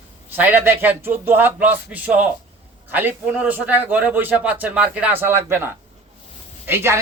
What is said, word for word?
শাড়িটা দেখেন চোদ্দ হাত ব্লাউজ পিস সহ খালি পনেরোশো টাকা ঘরে বসে পাচ্ছেন, মার্কেটে আসা লাগবে না। এই যে